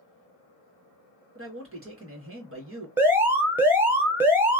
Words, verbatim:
But I won't be taken in hand by you.